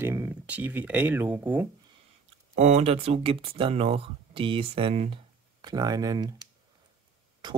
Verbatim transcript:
dem T V A-Logo. Und dazu gibt es dann noch diesen kleinen